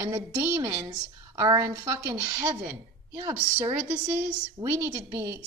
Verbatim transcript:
and the demons are in fucking heaven. You know how absurd this is? We need to be